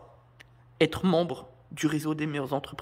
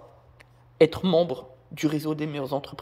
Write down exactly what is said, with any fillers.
Être membre du réseau des meilleures entreprises.